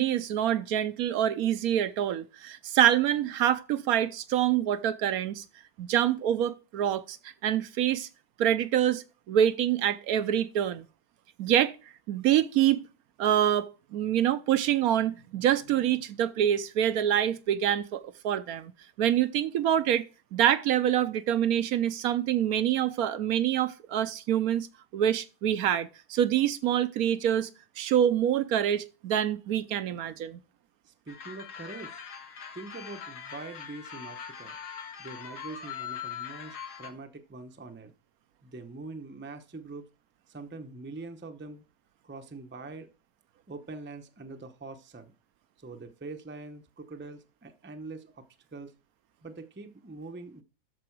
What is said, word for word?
is not gentle or easy at all. Salmon have to fight strong water currents, jump over rocks, and face predators waiting at every turn. Yet they keep, uh, you know, pushing on just to reach the place where the life began for, for them. When you think about it, that level of determination is something many of uh, many of us humans wish we had. So these small creatures show more courage than we can imagine. Speaking of courage, think about wild beasts in Africa. Their migration is one of the most dramatic ones on Earth. They move in massive groups, sometimes millions of them, crossing wide open lands under the hot sun. So they face lions, crocodiles, and endless obstacles, but they keep moving